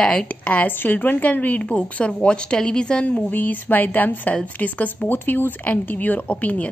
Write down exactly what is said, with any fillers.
that as children can read books or watch television, movies by themselves, discuss both views and give your opinion.